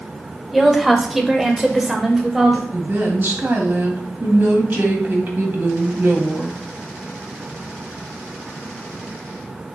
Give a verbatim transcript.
The old housekeeper answered the summons with all... Then Skyland knew no J. Pinkney Bloom no more.